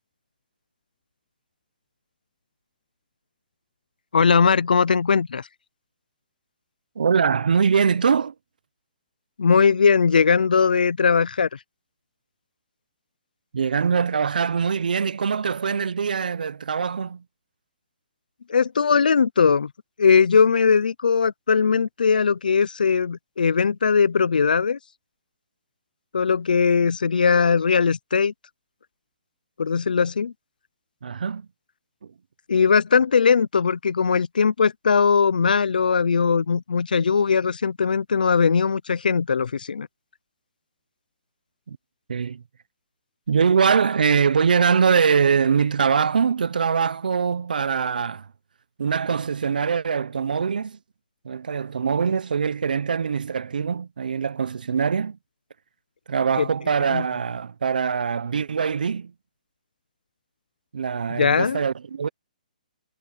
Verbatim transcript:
Hola Omar, ¿cómo te encuentras? Hola, muy bien. ¿Y tú? Muy bien, llegando de trabajar. Llegando a trabajar muy bien. ¿Y cómo te fue en el día de trabajo? Estuvo lento. Eh, yo me dedico actualmente a lo que es eh, eh, venta de propiedades, todo lo que sería real estate, por decirlo así. Ajá. Y bastante lento porque como el tiempo ha estado malo, ha habido mu- mucha lluvia recientemente, no ha venido mucha gente a la oficina. Ok. Yo igual eh, voy llegando de mi trabajo. Yo trabajo para una concesionaria de automóviles, venta de automóviles. Soy el gerente administrativo ahí en la concesionaria. Qué Trabajo bien. para, para B Y D, la ¿Ya? empresa de automóviles.